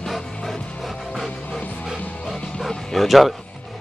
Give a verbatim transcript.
Yeah, drop it.